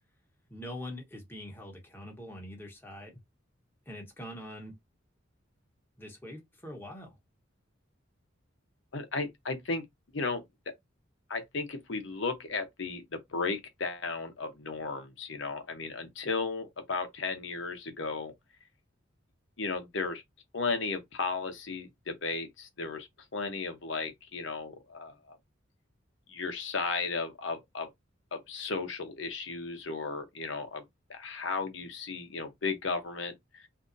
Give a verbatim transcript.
No one is being held accountable on either side, and it's gone on this way for a while. But I I think, you know, th I think if we look at the the breakdown of norms, you know, I mean, until about ten years ago, you know, there was plenty of policy debates. There was plenty of like, you know, uh, your side of of of of social issues or, you know, of how you see, you know, big government